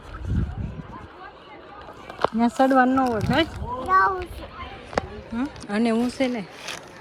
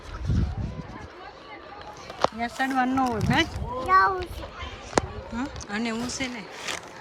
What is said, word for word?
ના સડવાનું ન હોય ભાઈ અને હું છે ને